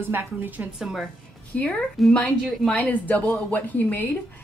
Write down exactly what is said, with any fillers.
those macronutrients somewhere here. Mind you, mine is double of what he made.